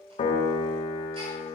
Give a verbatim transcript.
(no speech)